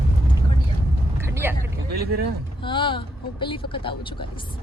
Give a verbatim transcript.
ખડિયા ખડિયા ખડિયા પહેલી ફેર હા હું પહેલી વખત આવું છું ગાઈસ